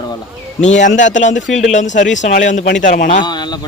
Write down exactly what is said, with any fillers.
நீங்க எந்த இடத்துல வந்து ஃபீல்டுல வந்து சர்வீஸ் சொன்னாலே வந்து பண்ணி தரமானா? நல்லா